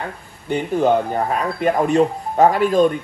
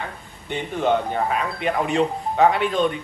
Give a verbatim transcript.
đến từ nhà hãng pê ét Audio. Và ngay bây giờ thì